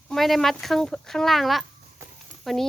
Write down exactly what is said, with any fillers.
ไม่ได้มัดข้างข้างล่างละวันนี้